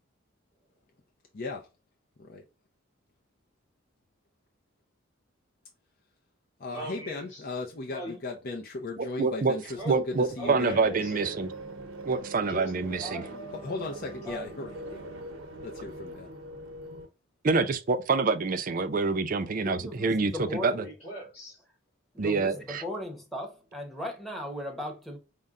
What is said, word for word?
Yeah, right. Uh, um, hey Ben, uh, we got we've got Ben. We're joined what, by what, Ben Tristan. What, Good what, to see you. What fun have I been missing? What fun have I been missing? Hold on a second. Yeah, let's hear from Ben. No, no, just what fun have I been missing? Where, where are we jumping in? I was hearing you the talking about the the, uh, the boarding stuff, and right now we're about to